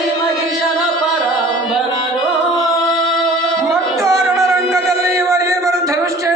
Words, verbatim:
ಮಹಿಷನ ಪರಂಬರನು ಮತ್ತು ರಣರಂಗದಲ್ಲಿ ಇವರಿಗೆ ಬರು ಧನುಷ್ಯ